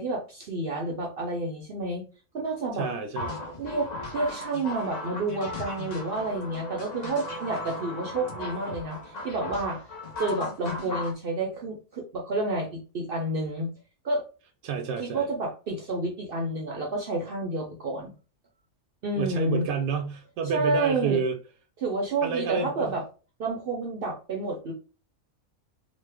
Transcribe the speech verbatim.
ที่แบบเสียหรือแบบอะไรอย่างนี้ใช่ไหมก็น่าจะใแบบช่เรียกเรียกช่างมาแบบมาดูอาการหรือว่าอะไรอย่างเงี้ยแต่ก็คือถ้าอยากจะถือว่าโชคดีมากเลยนะที่แบบว่าเจอแบบลำโพงยังใช้ได้ครึ่งคือแบบเขาเรียกไงอีกอีกอันหนึ่งก็ใช่ใช่คิดใช่ว่าจะแบบปิดสวิตช์อีกอันหนึ่งอ่ะแล้วก็ใช้ข้างเดียวไปก่อน อืเออใช่เหมือนกันเนาะถ้าเป็นใช่ไปได้คือถือว่าโชคอะไรดีแต่อะไรถ้าเผื่อแบบลำโพงมันดับไปหมด